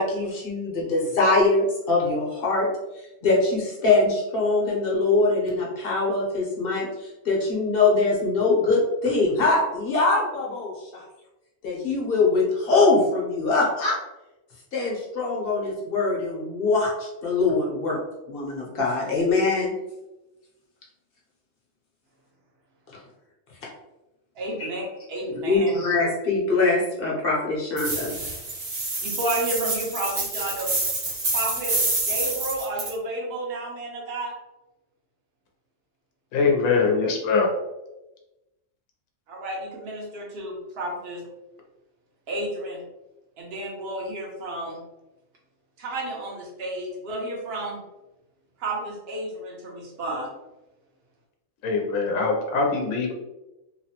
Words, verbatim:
gives you the desires of your heart, that you stand strong in the Lord and in the power of his might, that you know there's no good thing ha, Yababoshai, that he will withhold from you. Ah, ah. Stand strong on his word and watch the Lord work, woman of God. Amen. Amen. Be Amen. blessed. Be blessed, uh, Prophetess Shonda. Before I hear from you, Prophet Shonda, Prophet Gabriel, are you available now, man of God? Amen. Yes, ma'am. All right, you can minister to Prophetess Adrian, and then we'll hear from Tanya on the stage. We'll hear from Prophetess Adrian to respond. Amen. I'll I'll be leading.